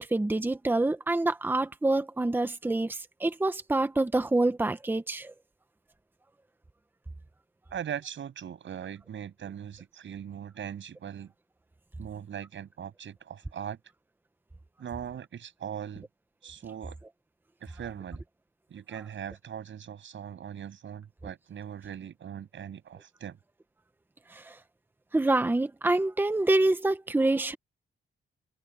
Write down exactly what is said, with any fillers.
with digital and the artwork on the sleeves. It was part of the whole package. Uh, that's so true. Uh, it made the music feel more tangible, more like an object of art. No, it's all so ephemeral. You can have thousands of songs on your phone, but never really own any of them. Right, and then there is the curation